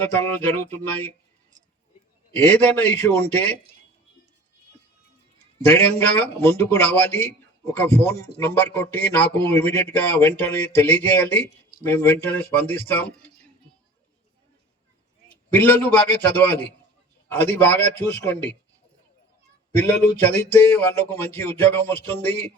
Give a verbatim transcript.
జరుగుతున్నాయి. ఏదైనా ఇష్యూ ఉంటే ధైర్యంగా ముందుకు రావాలి. ఒక ఫోన్ నంబర్ కొట్టి నాకు ఇమీడియట్ గా వెంటనే తెలియజేయాలి, మేము వెంటనే స్పందిస్తాం. పిల్లలు బాగా చదవాలి, అది బాగా చూసుకోండి. పిల్లలు చదివితే వాళ్ళకు మంచి ఉద్యోగం వస్తుంది,